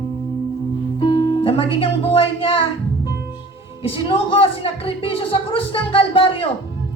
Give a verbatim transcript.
na maging ang buhay niya isinuko, sinakripisyo sa krus ng Kalbaryo